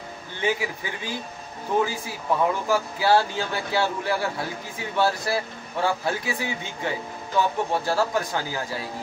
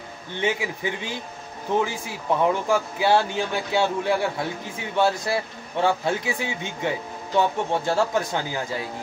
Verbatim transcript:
लेकिन फिर भी थोड़ी सी पहाड़ों का क्या नियम है, क्या रूल है, अगर हल्की सी भी बारिश है और आप हल्के से भी भीग गए तो आपको बहुत ज्यादा परेशानी आ जाएगी।